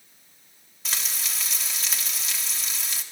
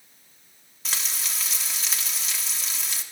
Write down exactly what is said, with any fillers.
(no speech)